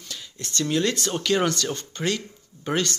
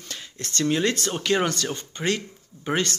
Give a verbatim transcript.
It stimulates the occurrence of breast